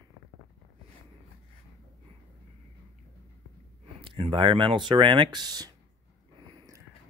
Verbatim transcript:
Environmental ceramics.